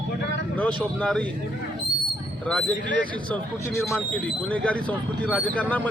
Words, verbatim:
न शोभणारी राजकीय संस्कृती निर्माण केली, गुन्हेगारी संस्कृती राजकारणामध्ये